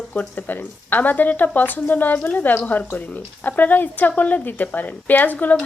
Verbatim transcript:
করতে পারেন। আমাদের এটা পছন্দ নয় বলে ব্যবহার করিনি, আপনারা ইচ্ছা করলে দিতে পারেন। পেঁয়াজগুলো